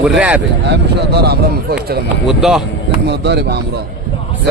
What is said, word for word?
والرقبه اهم شيء الظهر عمراء من فوق اشتغل معاك والظهر لكن الظهر يبقى عمراء.